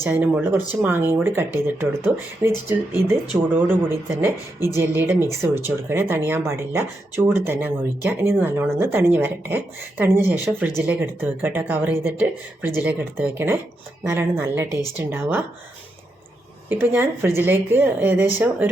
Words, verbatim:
അതിന് മുകളിൽ കുറച്ച് മാങ്ങയും കൂടി കട്ട് ചെയ്തിട്ട് കൊടുത്തു. ഇനി ഇത് ചൂടോടുകൂടി തന്നെ ഈ ജെല്ലിയുടെ മിക്സ് ഒഴിച്ചു കൊടുക്കണേ, തണിയാൻ പാടില്ല, ചൂട് തന്നെ അങ്ങ് ഒഴിക്കുക. ഇനി ഇത് നല്ലോണം ഒന്ന് തണിഞ്ഞ് വരട്ടെ. തണിഞ്ഞ ശേഷം ഫ്രിഡ്ജിലേക്ക് എടുത്ത് വെക്കുക കേട്ടോ, കവർ ചെയ്തിട്ട് ഫ്രിഡ്ജിലേക്ക് എടുത്ത് വെക്കണേ, എന്നാലാണ് നല്ല ടേസ്റ്റ് ഉണ്ടാവുക. ഇപ്പം ഞാൻ ഫ്രിഡ്ജിലേക്ക് ഏകദേശം ഒരു